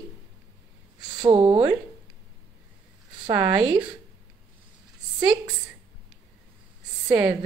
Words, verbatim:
four, five, six, seven,